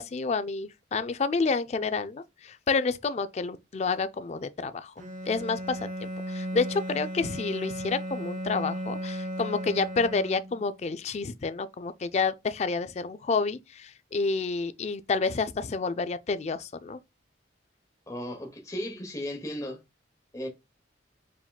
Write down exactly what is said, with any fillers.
así o a mi, a mi familia en general, ¿no? Pero no es como que lo, lo haga como de trabajo, es más pasatiempo. De hecho, creo que si lo hiciera como un trabajo, como que ya perdería como que el chiste, ¿no? Como que ya dejaría de ser un hobby y, y tal vez hasta se volvería tedioso, ¿no? Oh, ok, sí, pues sí, entiendo. Eh,